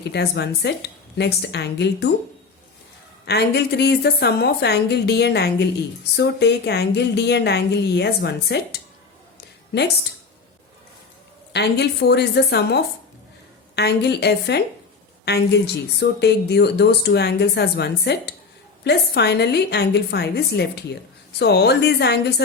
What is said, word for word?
it as one set. Next, angle two. Angle three is the sum of angle D and angle E. So take angle D and angle E as one set. Next, angle four is the sum of angle F and angle G. So take the, those two angles as one set. Plus finally angle five is left here. So all these angles are